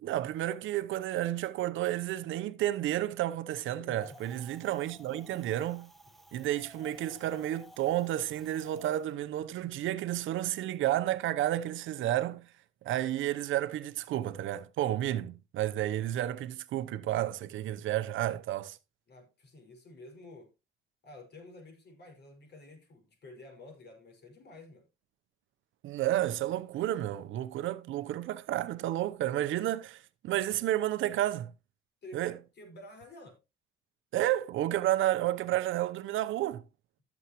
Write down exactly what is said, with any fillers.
Não, primeiro que quando a gente acordou, eles, eles nem entenderam o que estava acontecendo, tá ligado? Tipo, eles literalmente não entenderam. E daí, tipo, meio que eles ficaram meio tontos, assim, daí eles voltaram a dormir no outro dia que eles foram se ligar na cagada que eles fizeram. Aí eles vieram pedir desculpa, tá ligado? Pô, o mínimo. Mas daí eles vieram pedir desculpa e pá, não sei o que, que eles viajaram e tal. Ah, tipo assim, isso mesmo. Ah, eu tenho alguns amigos, tipo assim, vai, faz umas brincadeirinhas, tipo, de perder a mão, tá ligado? Mas isso é demais, meu. Não, isso é loucura, meu. Loucura, loucura pra caralho, tá louco, cara. Imagina, imagina se minha irmã não tá em casa. Você vai Eu- quebrar a janela. É, ou quebrar, na, ou quebrar a janela e dormir na rua.